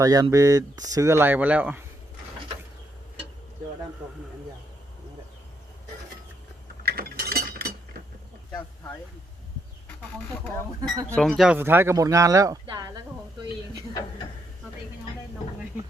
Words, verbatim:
สายันไปซื้ออะไรมาแล้วเจอด้านตรงนี้อันใหญ่นี่แหละเจ้าสุดท้ายของเจ้าของสองเจ้าสุดท้ายก็หมดงานแล้วด่าแล้วก็ของตัวเองตัวเองก็ยังไม่ได้ลงเลย